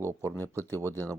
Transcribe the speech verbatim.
було опорної плити в один